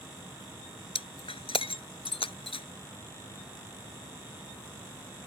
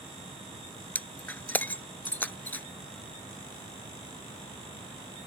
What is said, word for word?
(no speech)